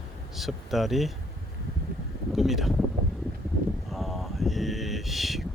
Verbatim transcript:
습다리 끕니다. 아, 이